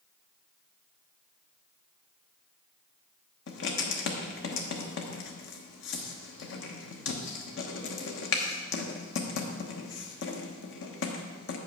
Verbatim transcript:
(no speech)